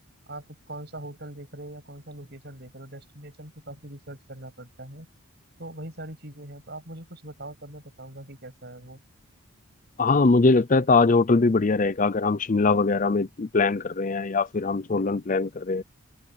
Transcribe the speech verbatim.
आप कौन सा होटल देख रहे हो या कौन सा लोकेशन देख रहे हो, डेस्टिनेशन तो काफ़ी रिसर्च करना पड़ता है। तो वही सारी चीज़ें हैं, तो आप मुझे कुछ बताओ तब मैं बताऊंगा कि कैसा है वो। हाँ, मुझे लगता है ताज होटल भी बढ़िया रहेगा अगर हम शिमला वगैरह में प्लान कर रहे हैं या फिर हम सोलन प्लान कर रहे हैं।